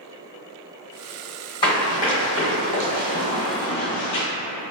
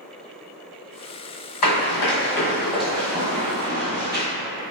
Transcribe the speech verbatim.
(no speech)